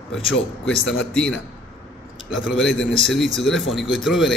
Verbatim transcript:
Perciò questa mattina la troverete nel servizio telefonico e troverete